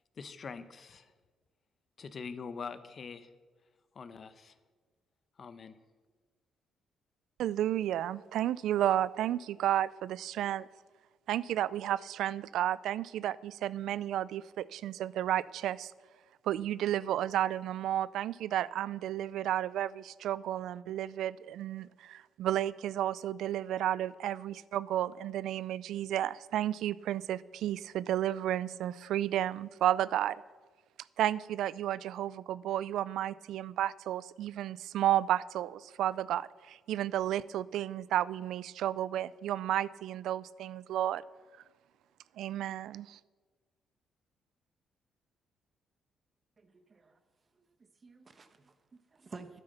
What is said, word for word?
the strength to do your work here on earth. Amen. Hallelujah. Thank you, Lord. Thank you, God, for the strength. Thank you that we have strength, God. Thank you that you said many are the afflictions of the righteous, but you deliver us out of them all. Thank you that I'm delivered out of every struggle and delivered, and Blake is also delivered out of every struggle in the name of Jesus. Thank you, Prince of Peace, for deliverance and freedom, Father God. Thank you that you are Jehovah Gabor. You are mighty in battles, even small battles, Father God. Even the little things that we may struggle with. You're mighty in those things, Lord. Amen. Thank you.